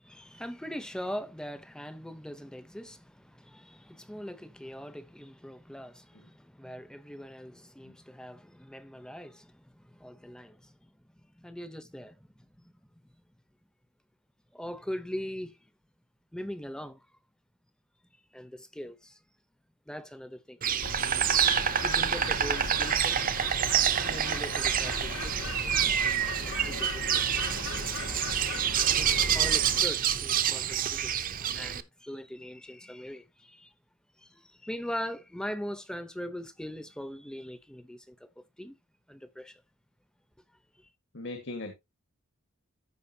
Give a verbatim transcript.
I'm pretty sure that handbook doesn't exist. It's more like a chaotic improv class where everyone else seems to have memorized all the lines and you're just there, awkwardly miming along. And the skills. That's another thing. You can get the whole skill set emulated recording system, which is all experts in quantum physics and fluent in ancient Sumerian. Meanwhile, my most transferable skill is probably making a decent cup of tea under pressure. Making a